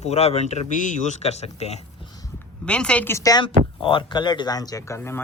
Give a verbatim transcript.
पूरा विंटर भी यूज़ कर सकते हैं। बेन साइड की स्टैंप और कलर डिज़ाइन चेक कर लें।